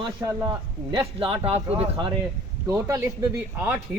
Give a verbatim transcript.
माशाल्लाह नेक्स्ट लाट आपको दिखा रहे हैं। टोटल इसमें भी आठ ही